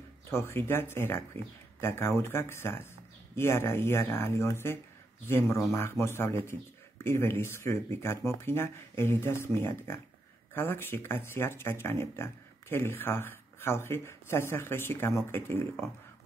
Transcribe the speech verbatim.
თოხი და წერაქვი და გაუდგა გზას. იარა იარა ალიონზე ზემრომ აღმოსავლეთით პირველი სხივები გადმოფინა ელიდას მიადგა. ქალაქში კაცი არ ჭაჭანებდა. მთელი ხალხი სასახლეში გამოკეტილიყო.